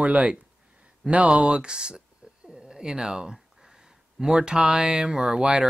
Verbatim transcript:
more like, no, you know, more time or a wider